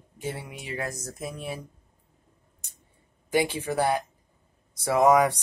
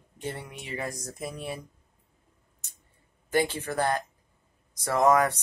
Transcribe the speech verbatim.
giving me your guys' opinion. Thank you for that. So all I have